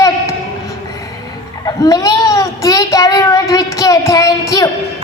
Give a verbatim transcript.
Meaning, greet everyone with care. Thank you.